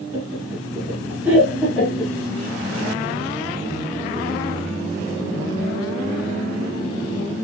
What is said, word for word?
(no speech)